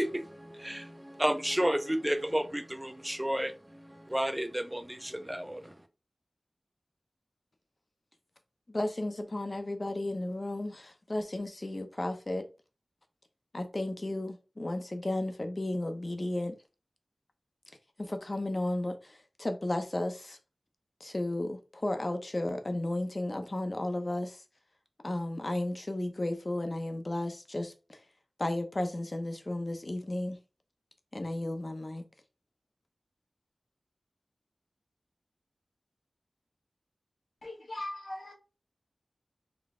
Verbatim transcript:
I'm sure if you dare come up, read the room, Troy, Ronnie, and then Monisha in that order. Blessings upon everybody in the room. Blessings to you, Prophet. I thank you once again for being obedient and for coming on to bless us, to pour out your anointing upon all of us. Um, I am truly grateful and I am blessed just by your presence in this room this evening. And I yield my mic.